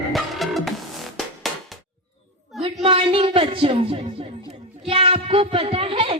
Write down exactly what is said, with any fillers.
good morning बच्चों, क्या आपको पता है